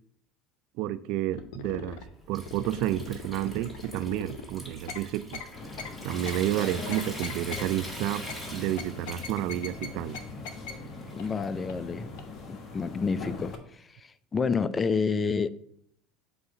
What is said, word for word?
porque de verdad, por fotos se ve impresionante y también, como te dije al principio, también me ayudaría como que a cumplir esa lista de visitar las maravillas y tal. Vale, vale. Magnífico. Bueno, eh,